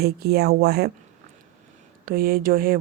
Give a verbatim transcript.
किया हुआ है। तो ये जो है